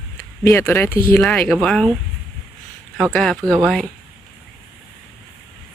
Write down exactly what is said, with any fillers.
เบียร์ตัวได้ที่ขี้ไล่ก็บ่เอาเขาก็เผื่อไว้